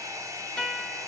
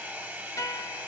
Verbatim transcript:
(no speech)